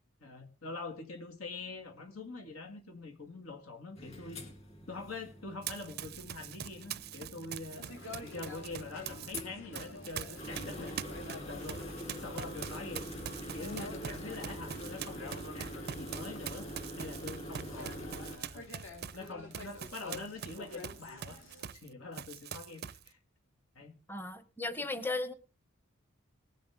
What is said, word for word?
À, lâu lâu tôi chơi đua xe hoặc bắn súng hay gì đó, nói chung thì cũng lộn xộn lắm, kiểu tôi tôi không có tôi không phải là một người trung thành với game á, kiểu tôi, tôi chơi một game nào đó tầm mấy tháng gì đó tôi chơi càng thích là tôi làm tình luôn, xong rồi tôi nói game kiểu như tôi cảm thấy là à, tôi nó không còn làm gì mới nữa, hay là tôi không còn nó không nó bắt đầu nó nó chuyển qua chơi bào á, thì bắt đầu tôi sẽ có game. À, nhiều khi mình chơi